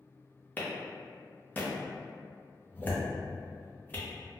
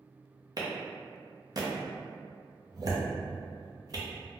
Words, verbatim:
(no speech)